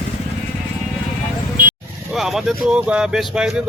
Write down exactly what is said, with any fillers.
আমাদের তো বেশ কয়েকদিন